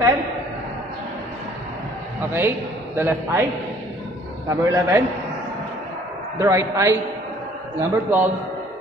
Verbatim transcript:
ten. Okay, the left eye. Number eleven. The right eye. Number twelve.